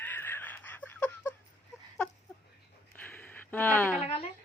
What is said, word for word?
हाँ